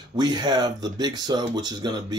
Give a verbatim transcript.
We have the big sub, which is going to be